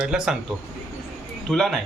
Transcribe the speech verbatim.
सांगतो तुला नाही.